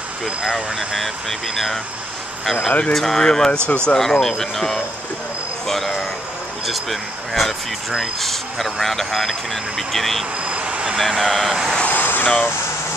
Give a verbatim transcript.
good hour and a half maybe now. Having yeah, a I good didn't time. even realize it was that long. I don't long. even know. But uh, we just been, we had a few drinks, had a round of Heineken in the beginning, and then, uh, you know,